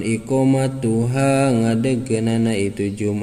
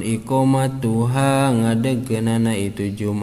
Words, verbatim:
Iqamatuha ngadegkeunana itu Jumat